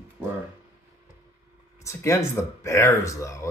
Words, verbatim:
Where? It's against the Bears, though.